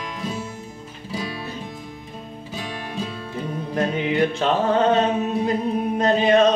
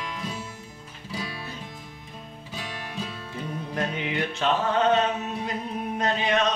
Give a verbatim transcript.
In many a time, in many a